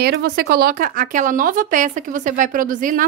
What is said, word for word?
Primeiro você coloca aquela nova peça que você vai produzir na